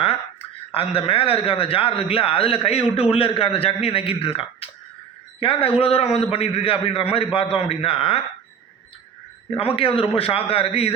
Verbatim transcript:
அந்த மேலே இருக்க அந்த ஜார் இருக்குல்ல, அதில் கை விட்டு உள்ளே இருக்க அந்த சட்னியை நக்கிட்டு இருக்கான். ஏன்டா இவ்வளோ தூரம் வந்து பண்ணிகிட்ருக்கு அப்படின்ற மாதிரி பார்த்தோம் அப்படின்னா நமக்கே வந்து ரொம்ப ஷாக்காக இருக்குது. இது